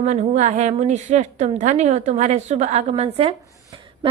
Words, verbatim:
आगमन हुआ है। मुनिश्रेष्ठ तुम धन्य हो, तुम्हारे शुभ आगमन से